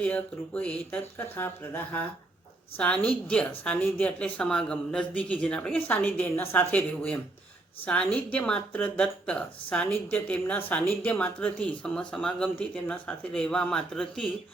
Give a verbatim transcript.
કૃપયે તત્કથાપ્રદઃ સાનિધ્ય સાનિધ્ય એટલે સમાગમ નજદીકી જેને આપણે કે સાનિધ્ય એના સાથે રહેવું એમ સાનિધ્ય માત્ર દત્ત સાનિધ્ય તેમના સાનિધ્ય માત્રથી સમાગમથી તેમના સાથે રહેવા માત્રથી